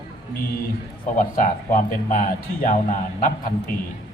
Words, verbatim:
มีประวัติศาสตร์ความเป็นมาที่ยาวนานนับพันปี